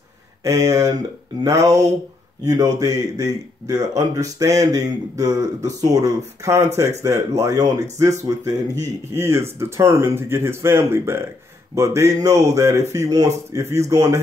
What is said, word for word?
And now, you know, they, they, they're understanding the, the sort of context that Lyon exists within. He, he is determined to get his family back. But they know that if he wants, if he's going to